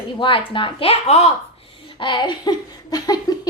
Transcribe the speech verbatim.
Why tonight? Get off! Uh,